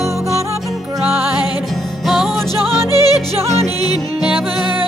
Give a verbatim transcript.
got up and cried, "Oh, Johnny, Johnny, never